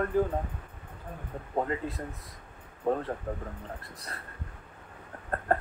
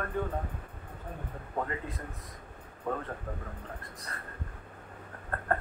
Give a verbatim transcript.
देऊ ना तर पॉलिटिशियन्स बनू शकतात ब्रह्मराक्षस.